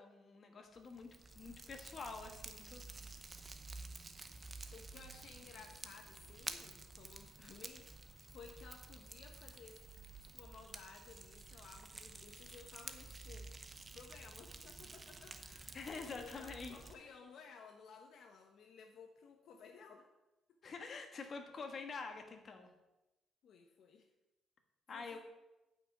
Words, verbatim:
um negócio todo muito, muito pessoal, assim. Muito... O que eu achei engraçado, assim, como ruim, foi que ela podia fazer uma maldade ali, sei lá, uns dias, e eu tava ali, tipo, problema. Exatamente. Apoiando ela, do lado dela. Ela me levou pro coven dela. Você foi pro coven da Agatha, então? Fui, fui. Ah, eu...